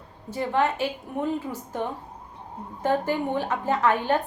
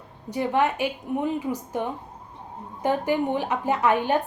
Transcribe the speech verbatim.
जेव्हा एक मूल रुजतं तर ते मूल आपल्या आईलाच